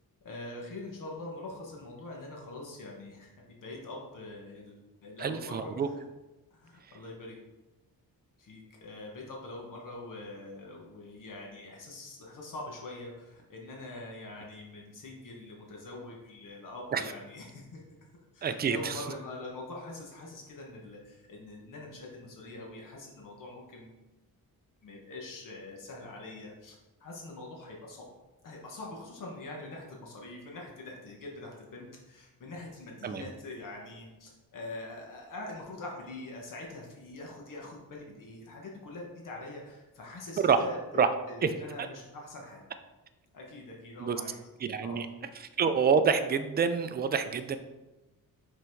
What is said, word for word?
آآ خير إن شاء الله، ملخّص الموضوع إن أنا خلاص يعني بقيت أب ل لأول ألف مرّة. مبروك. الله يبارك فيك. آآ بقيت أب لأول مرّة و ويعني إحساس إحساس صعب شوية إن أنا يعني من single لمتزوج ل لأب يعني أكيد. لأول مرّة ال الموضوع حاسس حاسس كده إن ال إن إن أنا مش قد المسؤولية أوي، حاسس إن الموضوع ممكن ما يبقاش سهل عليّا، حاسس إن الموضوع هيبقى صعب، هيبقى صعب خصوصًا يعني من ناحية المصاريف، من ناحية الاحتياجات بتاعة البنت، من ناحية تمام. الماديات يعني آآ أ المفروض أعمل إيه، أساعدها في إيه، آخُد إيه، آخُد بالي من إيه، الحاجات دي كلّها جديدة عليّا، فحاسس بالراحة، كده ب بالراحة، ب بإن أنا اهدى. مش في أحسن حال. أكيد، أكيد، آه بُص، معاك. يعني آه. واضح جدًا، واضح جدًا